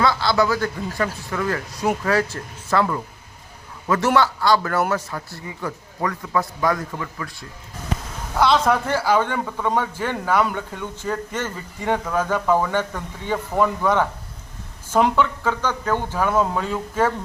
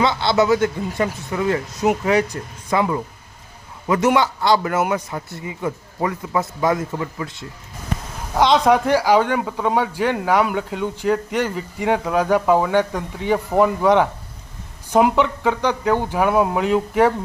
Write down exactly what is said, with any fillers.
આ બાબતે ઘનશ્યામસિંહ સરવૈયા શું કહે છે સાંભળો। વધુમાં આ બનાવમાં સાચી હકીકત પોલીસ તપાસ બાદ ખબર પડશે। આ સાથે આવેદનપત્રમાં જે નામ લખેલું છે તે વ્યક્તિને તળાજા પાવરના તંત્રીય ફોન દ્વારા સંપર્ક કરતા તેવું જાણવા મળ્યું કે